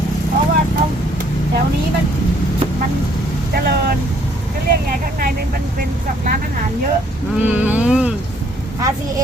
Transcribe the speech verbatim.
เพราะว่าตรงแถวนี้มันมันเจริญก็เรียกไงข้างในมันเป็นร้านอาหารเยอะ อืม อาร์ ซี เอ